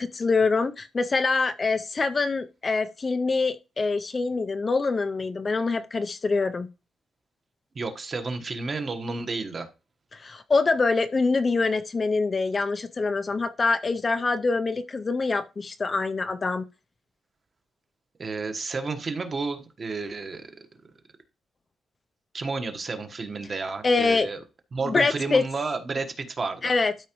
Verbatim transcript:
Katılıyorum. Mesela, eee, Seven, eee, filmi, eee, şeyin miydi, Nolan'ın mıydı? Ben onu hep karıştırıyorum. Yok, Seven filmi Nolan'ın değildi. O da böyle ünlü bir yönetmenindi yanlış hatırlamıyorsam. Hatta Ejderha Dövmeli Kızımı yapmıştı aynı adam. Eee, Seven filmi bu, eee, kim oynuyordu Seven filminde ya? Eee, Eee, Morgan Brad Pitt. Freeman'la Brad Pitt vardı. Evet.